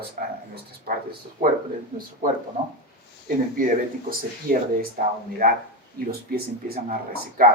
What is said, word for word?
en estas partes de estos cuerpos, de nuestro cuerpo, ¿no? En el pie diabético se pierde esta humedad y los pies empiezan a resecar.